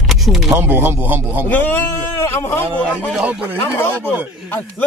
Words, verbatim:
Humble, humble, humble, humble. No, no, no, no, I'm humble. Nah, nah, nah, you need to humble it. You need to humble it.